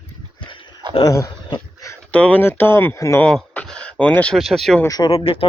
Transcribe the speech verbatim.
то вони там, але вони швидше всього, що роблять там.